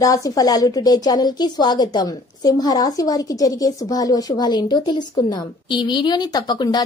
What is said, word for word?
రాశి ఫలాలు today channel కి స్వాగతం. సింహ రాశి వారికి జరిగే శుభాలు అశుభాలు ఏంటో తెలుసుకుందాం. ఈ వీడియోని తప్పకుండా